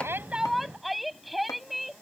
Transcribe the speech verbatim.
(no speech)